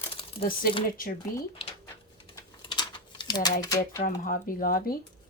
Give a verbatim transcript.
the signature bee that I get from Hobby Lobby.